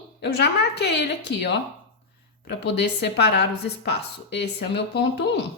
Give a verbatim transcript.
eu já marquei ele aqui, ó, para poder separar os espaços. Esse é o meu ponto um.